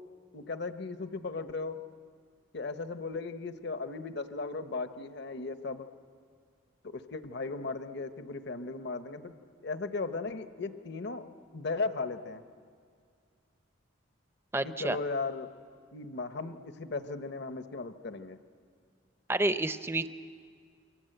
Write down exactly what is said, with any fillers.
वो कहता है कि इसको क्यों पकड़ रहे हो, कि ऐसे ऐसे बोलेंगे कि इसके अभी भी दस लाख रुपए बाकी हैं ये सब, तो इसके भाई को मार देंगे, इसकी पूरी फैमिली को मार देंगे। तो ऐसा क्या होता है ना कि ये तीनों दया खा लेते हैं कि अच्छा। चलो यार कि म- हम इसके पैसे देने में हम इसकी मदद करेंगे। अरे इस चीज